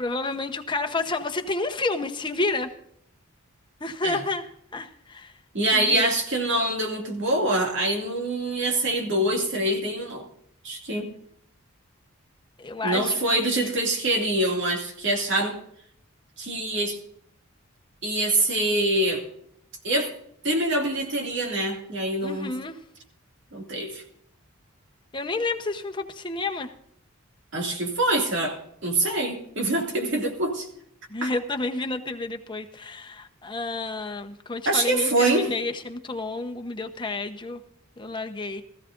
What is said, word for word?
Provavelmente o cara fala assim, ó, você tem um filme, se vira. É. E aí acho que não deu muito boa, aí não ia sair dois, três, nenhum não. Acho que Eu não acho foi do jeito que eles queriam. Acho que acharam que ia, ia ser. Ia ter melhor bilheteria, né? E aí não, Uhum. não teve. Eu nem lembro se esse filme foi pro cinema. Acho que foi, será? Não sei. Eu vi na T V depois. Eu também vi na T V depois. Ah, como eu te Acho falei, que nem foi. terminei, achei muito longo, me deu tédio, eu larguei.